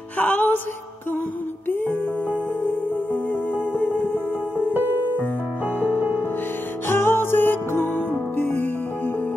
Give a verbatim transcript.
How's it gonna be? How's it gonna be?